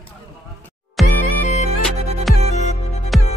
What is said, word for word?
(no speech)